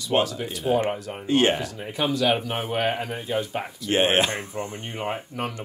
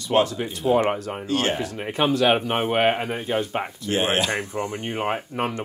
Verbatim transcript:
Well, it's a bit Twilight Zone, like, yeah. isn't it? It comes out of nowhere and then it goes back to yeah, where yeah. it came from, and you like none